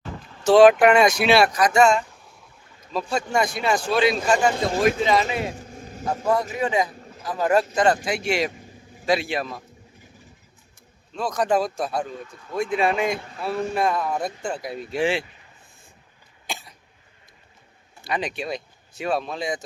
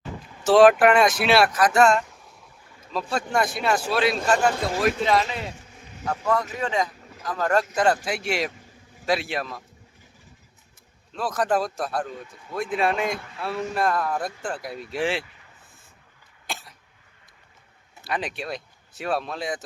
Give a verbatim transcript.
તો અટાણે સીણા ખાધા મફતના સીણા સોરીને ખાધા ને હોઈદરા ને આ પગ રહ્યો ને આમાં રગ તરફ થઈ ગઈ દરિયામાં નો ખાધા હોત તો સારું હતું. હોઈદરા ને અમુકના રગ તરફ આવી ગઈ આને કહેવાય સેવા મળે તો